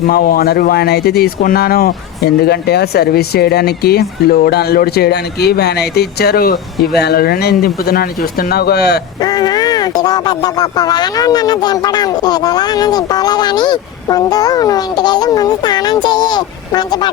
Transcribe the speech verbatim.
మా owner van అయితే తీసుకున్నాను, ఎందుకంటే ఆ సర్వీస్ చేయడానికి లోడ్ అన్లోడ్ చేయడానికి వ్యాన్ అయితే ఇచ్చారు. ఈ వ్యాన్లో నేను దింపుతున్నాను, చూస్తున్నావుగా. ఇదో పెద్ద గొప్ప వ్యాన్ నన్ను దింపడం, ఏదోలా నన్ను దింపాలే గాని ముందు నువ్వు ఇంటికి వెళ్ళి ముందు స్నానం చెయ్యి, మంచి